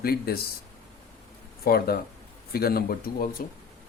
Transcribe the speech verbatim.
complete this for the figure number two also.